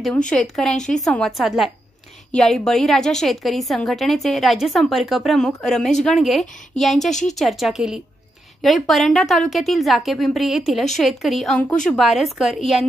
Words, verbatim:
देऊन शेतकऱ्यांशी संवाद साधलाय। यावेळी बळीराजा शेतकरी संघटनेचे राज्य संपर्क प्रमुख रमेश गणगे यांच्याशी चर्चा केली। यावेळी परंडा तालुक्यातील जाकेपिंपरी येथील शेतकरी अंकुश बारसकर यांनी